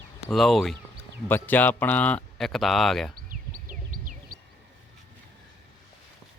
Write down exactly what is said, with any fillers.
ਲਓ ਵੀ ਬੱਚਾ ਆਪਣਾ ਇੱਕ ਤਾਂ ਆ ਗਿਆ।